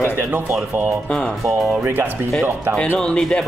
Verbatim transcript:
Because right. they're known for for, uh. for Rhaegar's being and, locked down. And not only that,